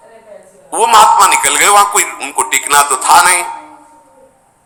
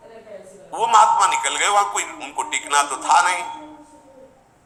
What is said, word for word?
वो महात्मा निकल गए, वहां कोई उनको टिकना तो था नहीं।